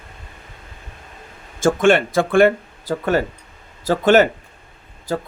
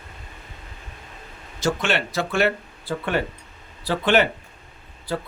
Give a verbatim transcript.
চোখ খোলেন, চোখ খোলেন, চোখ খোলেন, চোখ খোলেন, চোখ